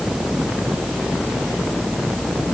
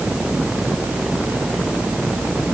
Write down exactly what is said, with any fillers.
(no speech)